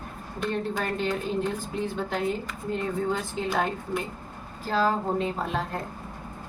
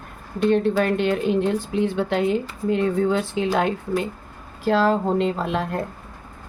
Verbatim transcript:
Dear divine dear angels, please बताइए मेरे viewers की लाइफ में क्या होने वाला है।